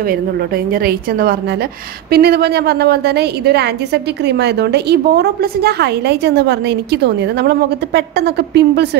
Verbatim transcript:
വരുന്നുള്ളൂ കേട്ടോ ഇതിൻ്റെ റേറ്റ് എന്ന് പറഞ്ഞാൽ. പിന്നെ ഇതുപോലെ ഞാൻ പറഞ്ഞ പോലെ തന്നെ ഇതൊരു ആൻറ്റിസെപ്റ്റിക് ക്രീം ആയതുകൊണ്ട് ഈ ബോറോ പ്ലസിൻ്റെ ഹൈലൈറ്റ് എന്ന് പറഞ്ഞാൽ എനിക്ക് തോന്നിയത് നമ്മുടെ മുഖത്ത് പെട്ടെന്നൊക്കെ പിമ്പിൾസ്